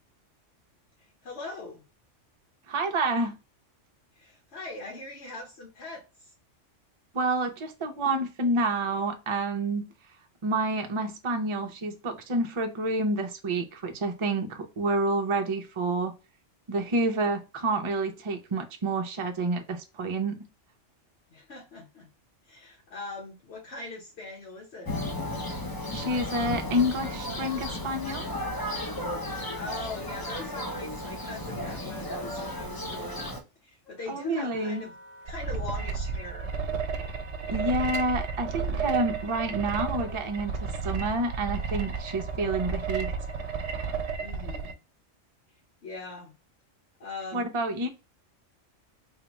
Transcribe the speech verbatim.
Hello. Hi there. Hi, I hear you have some pets. Well, just the one for now. Um, my my spaniel, she's booked in for a groom this week, which I think we're all ready for. The Hoover can't really take much more shedding at this point. Um, what kind of spaniel is it? She's a English Springer Spaniel. Oh, yeah, those are nice. My cousin had one of those when he was little. But they Oh, do have kind really? of kind of longish hair. Yeah, I think um, right now we're getting into summer, and I think she's feeling the heat. Hmm. Yeah. What Um, about you?